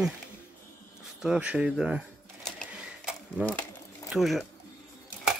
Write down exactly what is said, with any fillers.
Уставший, да. Но тоже